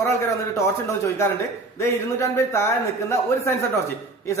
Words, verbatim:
കുറെ ആൾക്കാർ വന്നിട്ട് ടോർച്ച് ഉണ്ടോ എന്ന് ചോദിക്കാറുണ്ട്. ഇത് ഇരുന്നൂറ്റമ്പത് താഴെ നിൽക്കുന്ന ഒരു സെൻസർ ടോർച്ച്. ഈ